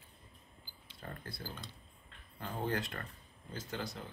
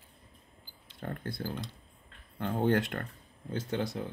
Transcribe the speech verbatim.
Start कैसे होगा? हाँ हो गया स्टार्ट, इस तरह से होगा।